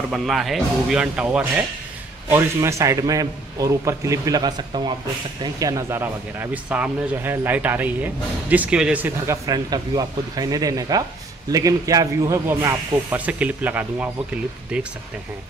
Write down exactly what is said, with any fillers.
बनना है, गोबियन टावर है। और इसमें साइड में और ऊपर क्लिप भी लगा सकता हूँ, आप देख सकते हैं क्या नज़ारा वगैरह। अभी सामने जो है लाइट आ रही है जिसकी वजह से इधर का फ्रंट का व्यू आपको दिखाई नहीं देने का, लेकिन क्या व्यू है वो मैं आपको ऊपर से क्लिप लगा दूँगा, आप वो क्लिप देख सकते हैं।